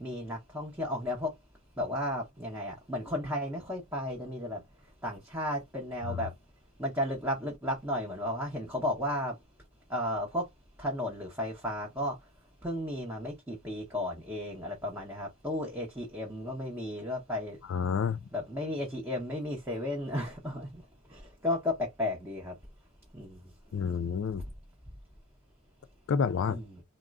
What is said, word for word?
มีนักท่องเที่ยวออกแนวพวกแบบว่ายังไงอ่ะเหมือนคนไทยไม่ค่อยไปจะมีแต่แบบต่างชาติเป็นแนวแบบมันจะลึกลับลึกลับหน่อยเหมือนว่าเห็นเขาบอกว่าเอ่อพวกถนนหรือไฟฟ้าก็เพิ่งมีมาไม่กี่ปีก่อนเองอะไรประมาณนี้ครับตู้ เอ ที เอ็ม ก็ไม่มีเลือกไปแบบไม่มี เอ ที เอ็ม ไม่มีเซเว่นก็ก็แปลกๆดีครับอืมอืมก็แบบว่า